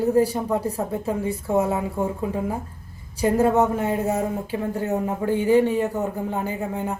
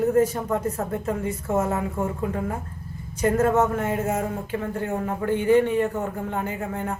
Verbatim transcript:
Telugu Desam party సభ్యత్వం తీసుకోవాలని కోరుకుంటున్నా. చంద్రబాబు నాయుడు గారు ముఖ్యమంత్రిగా ఉన్నప్పుడు ఇదే నియోజకవర్గంలో అనేకమైన